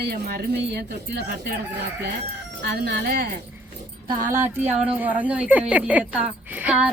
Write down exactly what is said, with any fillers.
என் மருமை ஏன் தொட்டில படுத்து கிடக்குறாப்புல, அதனால தாளாட்டி அவனை உறங்க வைக்க வேண்டியதான்.